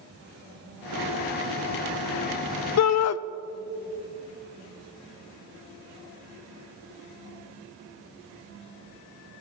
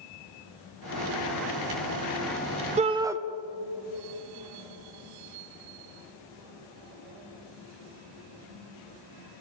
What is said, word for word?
(no speech)